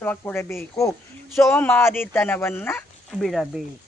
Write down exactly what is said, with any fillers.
ಮಹತ್ವ ಕೊಡಬೇಕು, ಸೋಮಾರಿತನವನ್ನು ಬಿಡಬೇಕು.